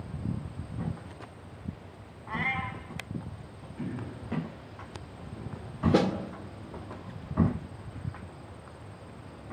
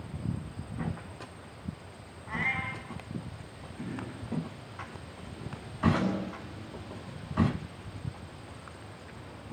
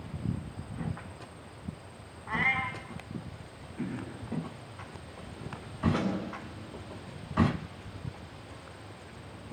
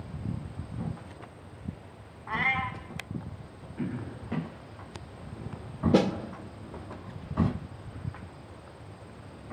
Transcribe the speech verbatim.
(no speech)